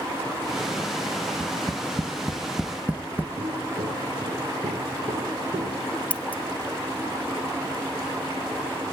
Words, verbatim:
(no speech)